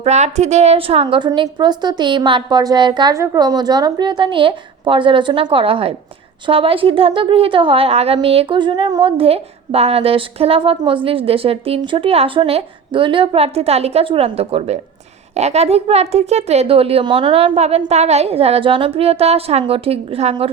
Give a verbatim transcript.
প্রার্থীদের সাংগঠনিক প্রস্তুতি, মাঠ পর্যায়ের কার্যক্রম ও জনপ্রিয়তা নিয়ে পর্যালোচনা করা হয়। সবাই সিদ্ধান্ত গৃহীত হয় আগামী একুশ জুনের মধ্যে বাংলাদেশ খেলাফত মজলিস দেশের তিনশোটি আসনে দলীয় প্রার্থী তালিকা চূড়ান্ত করবে। একাধিক প্রার্থীর ক্ষেত্রে দলীয় মনোনয়ন পাবেন তারাই যারা জনপ্রিয়তা, সাংগঠনিক সাংগঠনিক